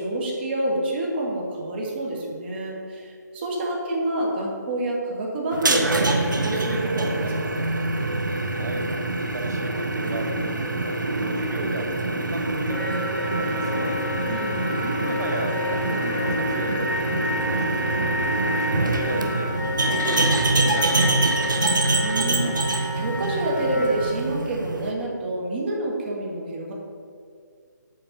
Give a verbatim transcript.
常識や宇宙観が変わりそうですよね。そうした発見が学校や科学番組にも影響することはありますか？はい、新しい発見があると、授業や学校になりますね。今や撮影と教科書やテレビで新発見が話題になるとみんなの興味も広がっ